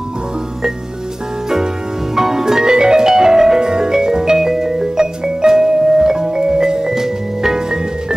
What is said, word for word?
(no speech)